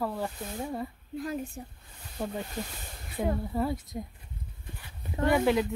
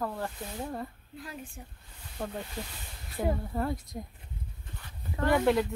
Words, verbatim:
Hamur attığını değil mi? Hangisi? Oradaki. Senin hangisi? Buraya böyle